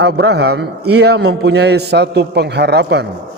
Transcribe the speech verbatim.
Abraham ia mempunyai satu pengharapan